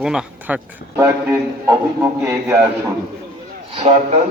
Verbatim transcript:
না থাক। অভিমুখে এগিয়ে আসুন।